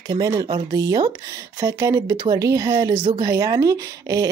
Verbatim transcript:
كمان الأرضيات، فكانت بتوريها لزوجها يعني